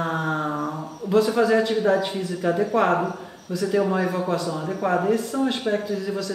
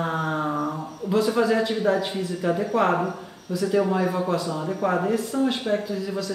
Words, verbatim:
você fazer a atividade física adequada, você ter uma evacuação adequada. Esses são aspectos de você